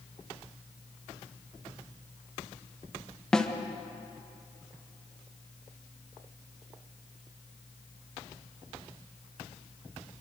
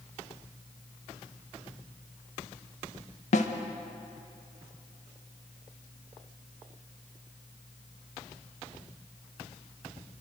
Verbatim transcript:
(no speech)